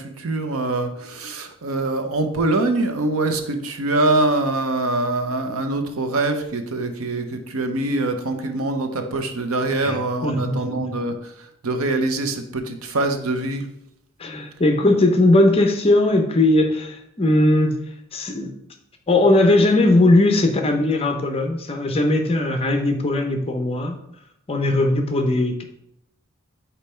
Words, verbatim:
futur euh, euh, en Pologne, ou est-ce que tu as un, un autre rêve qui est, qui est- que tu as mis euh, tranquillement dans ta poche de derrière euh, en attendant de, de réaliser cette petite phase de vie? Écoute, c'est une bonne question. Et puis, hum, c'est- on on n'avait jamais voulu s'établir en Pologne. Ça n'a jamais été un rêve ni pour elle ni pour moi. On est revenu pour des